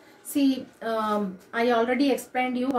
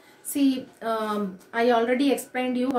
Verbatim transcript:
See, um, I already explained you